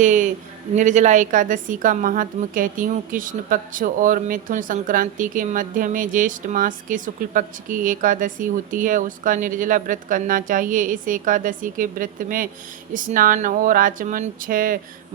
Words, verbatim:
निर्जला एकादशी का महात्म कहती हूँ। कृष्ण पक्ष और मिथुन संक्रांति के मध्य में ज्येष्ठ मास के शुक्ल पक्ष की एकादशी होती है, उसका निर्जला व्रत करना चाहिए। इस एकादशी के व्रत में स्नान और आचमन छः